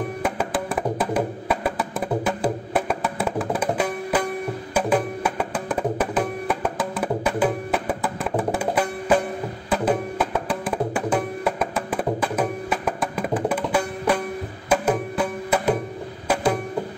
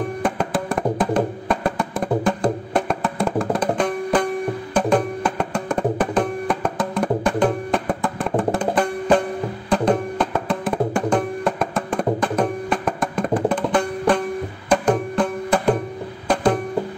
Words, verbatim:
(no speech)